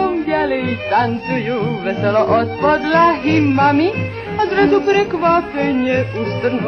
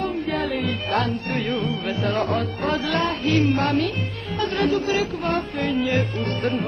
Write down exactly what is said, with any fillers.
Gel instantuju, veselo odpadla hymami a zrazu prekvapenie ustrnul.